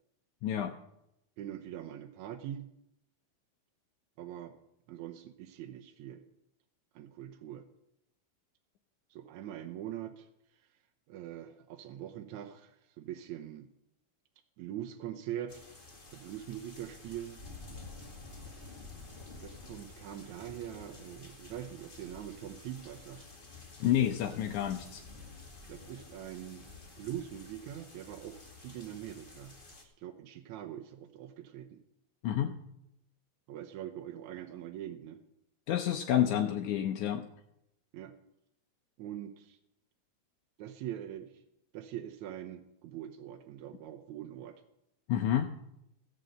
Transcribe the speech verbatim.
Ja. Hin und wieder mal 'ne Party. Aber ansonsten ist hier nicht viel an Kultur. So einmal im Monat, äh, auf so 'm Wochentag so 'n bisschen Blueskonzert, wo Bluesmusiker spielen. Das kommt kam daher, äh, ich weiß nicht, ob dir der Name Tom Peep was sagt? Ne, sagt mir gar nichts. Das ist ein Bluesmusiker, der war auch viel in Amerika. Ich glaube, in Chicago ist er oft aufgetreten. Mhm. Aber ist, glaube ich, bei euch auch eine ganz andere Gegend, ne? Das ist ganz andere Gegend, ja. Ja. Und das hier äh, das hier ist sein Geburtsort und auch auch Wohnort. Mhm.